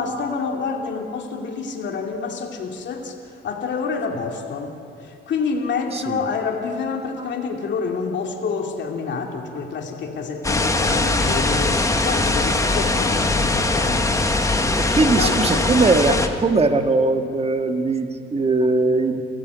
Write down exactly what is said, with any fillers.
stavano, guarda, in un posto bellissimo, era nel Massachusetts, a tre ore da Boston. Quindi in mezzo, sì. era, vivevano praticamente anche loro in un bosco sterminato, cioè le classiche casette. Quindi scusa, com'era, com'erano eh, gli, eh,